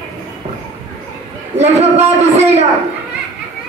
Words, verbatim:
لفظ باب سيلة